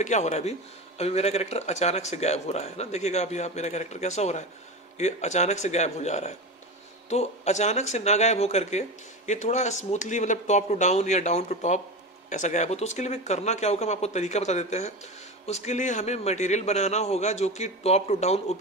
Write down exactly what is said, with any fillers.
क्या हो रहा है अभी अभी मेरा कैरेक्टर अचानक से गायब हो रहा है ना, देखिएगा अभी आप मेरा कैरेक्टर कैसा हो रहा है, ये अचानक से गायब हो जा रहा है। तो अचानक से ना गायब होकर के ये थोड़ा स्मूथली मतलब टॉप टू डाउन या डाउन टू टॉप ऐसा गायब हो, तो उसके लिए भी करना क्या होगा हम आपको तरीका बता देते हैं। उसके लिए हमें मटेरियल बनाना होगा जो कि टॉप टू डाउन